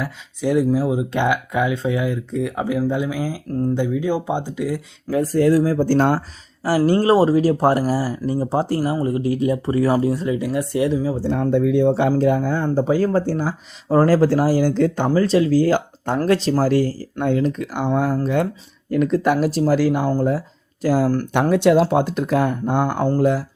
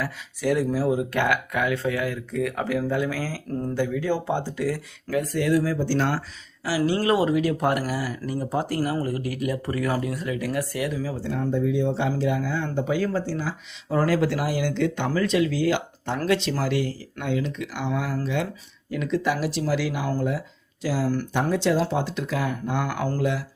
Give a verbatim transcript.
சேதுக்குமே ஒரு கே குவாலிஃபையாக இருக்குது. அப்படி இருந்தாலுமே இந்த வீடியோவை பார்த்துட்டு இங்கே சேதுக்குமே பார்த்தீங்கன்னா நீங்களும் ஒரு வீடியோ பாருங்கள், நீங்கள் பார்த்தீங்கன்னா உங்களுக்கு டீட்டெயிலாக புரியும் அப்படின்னு சொல்லிவிட்டுங்க சேதுமே பார்த்தீங்கன்னா அந்த வீடியோவை காமிக்கிறாங்க. அந்த பையன் பார்த்தீங்கன்னா உடனே பார்த்தீங்கன்னா எனக்கு தமிழ் செல்வி தங்கச்சி மாதிரி, நான் எனக்கு அவங்க எனக்கு தங்கச்சி மாதிரி, நான் அவங்கள தங்கச்சியாக தான் பார்த்துட்ருக்கேன், நான் அவங்கள